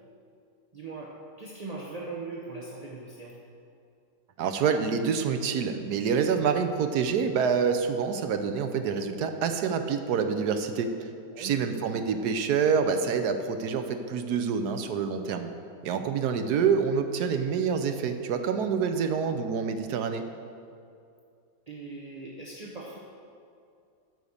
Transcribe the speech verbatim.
Dis-moi, qu'est-ce qui marche vraiment mieux pour la santé de l'océan? Alors tu vois, les deux sont utiles, mais les réserves marines protégées, bah, souvent, ça va donner en fait des résultats assez rapides pour la biodiversité. Tu sais, même former des pêcheurs, bah, ça aide à protéger en fait plus de zones hein, sur le long terme. Et en combinant les deux, on obtient les meilleurs effets. Tu vois, comme en Nouvelle-Zélande ou en Méditerranée. Et est-ce que parfois